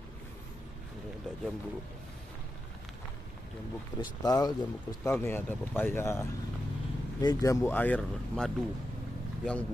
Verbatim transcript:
Ini ada jambu, jambu kristal, jambu kristal nih, ada pepaya. Ini jambu air madu yang